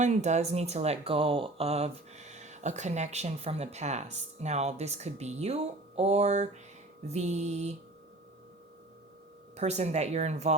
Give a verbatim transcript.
One does need to let go of a connection from the past. Now, this could be you or the person that you're involved